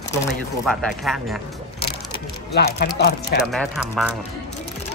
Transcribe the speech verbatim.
ลงใน ยูทูบ อะแต่แค่อันเนี้ยหลายขั้นตอนเดี๋ยวแม่ทำบ้าง